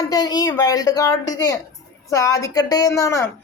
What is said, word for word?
മാറ്റാൻ ഈ വൈൽഡ് കാർഡിന് സാധിക്കട്ടെ എന്നാണ്